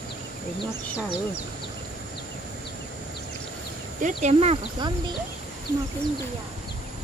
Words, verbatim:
để nhót sợ chứ tiếng mà có son đi mà cái gì à